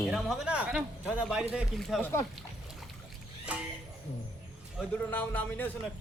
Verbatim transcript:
এরকম হবে না কেন বাইরে থেকে কিনতে হবে ওই দুটো নাম নামিয়ে নিয়েছো না